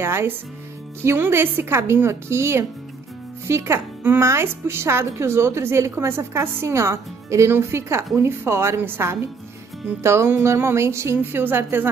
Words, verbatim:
reais, que um desse cabinho aqui fica mais puxado que os outros e ele começa a ficar assim, ó. Ele não fica uniforme, sabe? Então, normalmente em fios artesanais